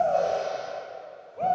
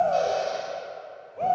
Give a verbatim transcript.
(no speech)